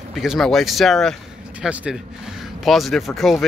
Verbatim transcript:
because my wife Sarah tested positive for COVID.